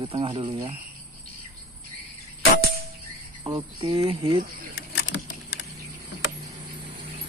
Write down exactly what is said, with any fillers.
Di tengah dulu ya. Oke, hit.